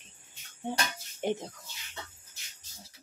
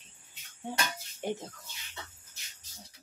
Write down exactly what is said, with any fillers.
এই দেখো